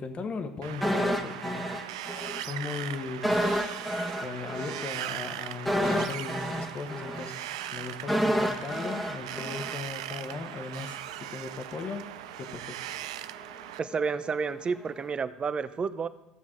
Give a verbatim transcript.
intentarlo, lo pueden intentar. Son muy eh, abiertos a, a, a hacer muchas cosas. Entonces, me gusta intentarlo, me gusta cómo va. Además, si tengo tu apoyo, yo perfecto. Está bien, está bien, sí, porque mira, va a haber fútbol.